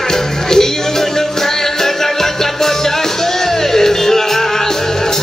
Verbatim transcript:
Even when the fire like a butterfly,